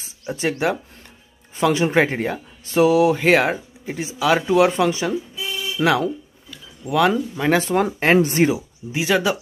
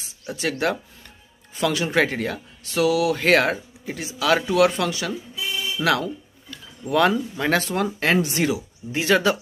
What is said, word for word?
check the function criteria. So here it is R two R function. Now one, minus one and zero, these are the